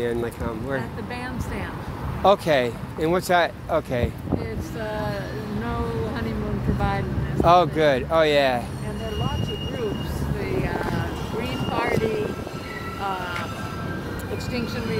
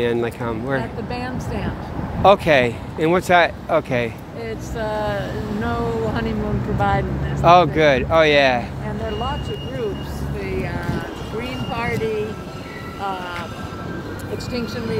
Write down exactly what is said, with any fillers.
And like um, where? At the bandstand. Okay, and what's that? Okay. It's uh, no honeymoon provided. Oh, thing. Good. Oh, yeah. And there are lots of groups. The uh, Green Party, uh, Extinction